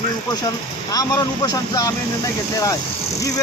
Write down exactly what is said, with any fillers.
उपोषण आमरण उपोषणाचा आम्ही निर्णय घेतलेला आहे.